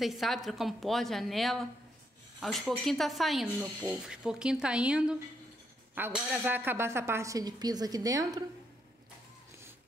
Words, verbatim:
Vocês sabem, trocamos porta, janela. Aos pouquinhos tá saindo, meu povo. Aos pouquinhos tá indo. Agora vai acabar essa parte de piso aqui dentro.